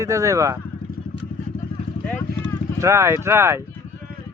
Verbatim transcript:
দিতে যাইবা try try